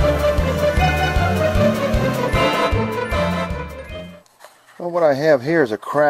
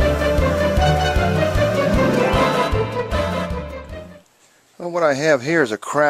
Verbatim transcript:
Well, what I have here is a crack